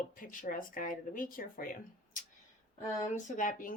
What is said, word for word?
picturesque guide of the week here for you. Um, so that being